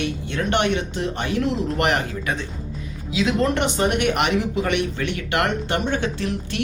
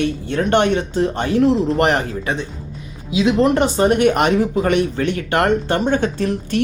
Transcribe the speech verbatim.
இரண்டாயிரத்து ஐநூறு ரூபாயாகிவிட்டது. இதுபோன்ற சலுகை அறிவிப்புகளை வெளியிட்டால் தமிழகத்தில் தீ